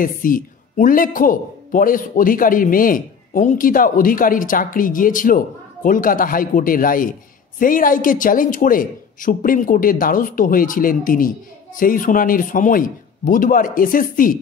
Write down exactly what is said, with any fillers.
SC. উল্লেখ্য, পরেশ অধিকারীর মেয়ে অঙ্কিতা অধিকারীর চাকরি গিয়েছিল কলকাতা হাইকোর্টের রায়ে। সেই রায়কে চ্যালেঞ্জ করে সুপ্রিম কোর্টের দ্বারস্থ হয়েছিলেন তিনি। সেই শুনানির সময় বুধবার এসএসসি